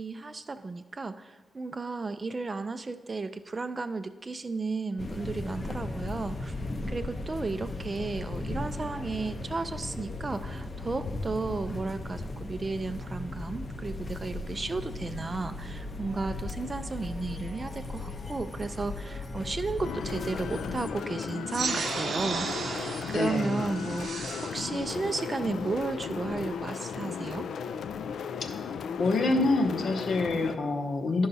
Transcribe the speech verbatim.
이 하시다 보니까 뭔가 일을 안 하실 때 이렇게 불안감을 느끼시는 분들이 많더라고요. 그리고 또 이렇게 어 이런 상황에 처하셨으니까 더욱더 뭐랄까 자꾸 미래에 대한 불안감, 그리고 '내가 이렇게 쉬어도 되나?' 뭔가 또 생산성 있는 일을 해야 될 것 같고, 그래서 어 쉬는 것도 제대로 못하고 계신 상황 같아요. 네. 그러면 뭐 혹시 쉬는 시간에 뭘 주로 하려고 하시 하세요? 원래는 사실 어 운동